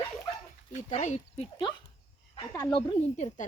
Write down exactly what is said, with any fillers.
ಈ ಥರ ಇಟ್ಬಿಟ್ಟು ಮತ್ತು ಅಲ್ಲೊಬ್ರು ನಿಂತಿರ್ತಾರೆ.